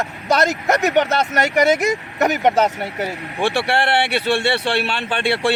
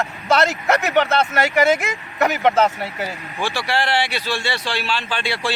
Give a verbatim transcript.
बाहरी कभी बर्दाश्त नहीं करेगी, कभी बर्दाश्त नहीं करेगी। वो तो कह रहे हैं कि सुलदेव स्वाभिमान पार्टी का कोई